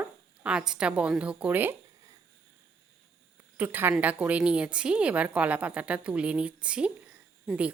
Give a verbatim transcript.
আঁচটা বন্ধ করে একটু ঠান্ডা করে নিয়েছি। এবার কলা পাতাটা তুলে নিচ্ছি। দেখ